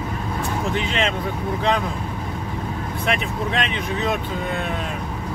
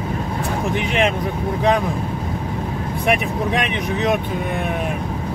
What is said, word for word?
Подъезжаем уже к кургану. Кстати, в кургане живет